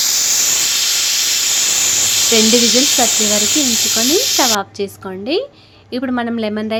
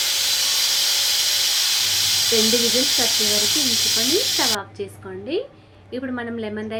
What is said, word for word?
రెండు విజిల్స్ వచ్చే వరకు ఉంచుకొని స్టవ్ ఆఫ్ చేసుకోండి. ఇప్పుడు మనం లెమన్ రైస్